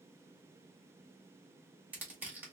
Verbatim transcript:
(no speech)